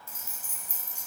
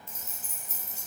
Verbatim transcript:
(no speech)